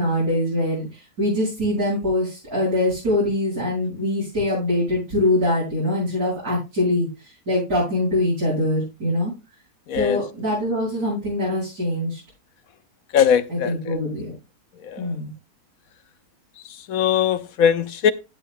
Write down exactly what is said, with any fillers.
nowadays where we just see them post uh, their stories and we stay updated through that, you know, instead of actually like talking to each other, you know. Yes, So that is also something that has changed, correct, I think, correct. over there. Yeah. Hmm. So friendship